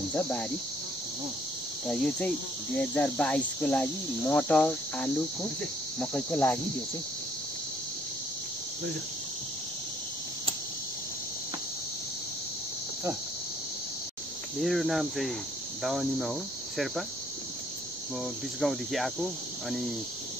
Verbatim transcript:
हुन्छ बारी र यो चाहिँ दुई हजार बाइसको लागि मटर आलुको मकैको लागि यो चाहिँ मेरो नाम चाहिँ दावानिमा हो शेर्पा। म बिचगाउँदेखि आएको अनि